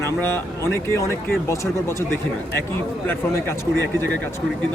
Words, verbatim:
আমরা অনেকে অনেককে বছর পর বছর দেখি না, একই প্ল্যাটফর্মে কাজ করি, একই জায়গায় কাজ করি, কিন্তু